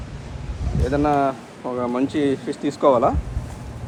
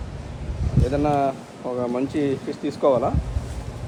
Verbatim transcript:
ఏదన్నా ఒక మంచి ఫిష్ తీసుకోవాలా